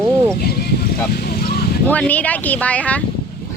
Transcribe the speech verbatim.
โอ้ครับงวดนี้ได้กี่ใบคะ